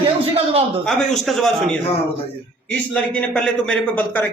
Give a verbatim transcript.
उसी का जवाब दो। अब उसका जवाब सुनिए। हाँ बताइए। इस लड़की ने पहले तो मेरे पे बलात्कार